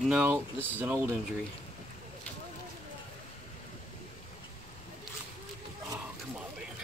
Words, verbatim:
No, this is an old injury.